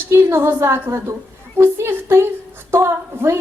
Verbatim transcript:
шкільного закладу, усіх тих, хто ви